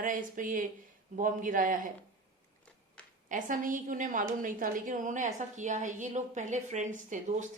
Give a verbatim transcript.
इस पे ये बॉम्ब गिराया है। ऐसा नहीं कि उन्हें मालूम नहीं था, लेकिन उन्होंने ऐसा किया है। ये लोग पहले फ्रेंड्स थे, दोस्त